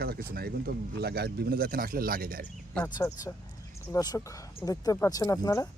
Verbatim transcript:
ছাড়া কিছু না, এগুলো তো বিভিন্ন জাতের আসলে লাগে গায়ে। আচ্ছা আচ্ছা, দর্শক দেখতে পাচ্ছেন আপনারা।